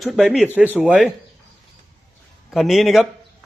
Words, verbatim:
ชุดใบมีดสวยๆคันนี้นะครับ